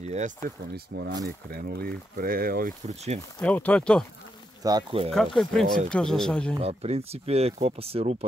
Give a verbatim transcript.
Jeste, pa mi smo ranije krenuli pre ovih vrućina. Evo, to je to. Tako je. Kako je princip to za sađenje? Pa princip je, kopa se rupa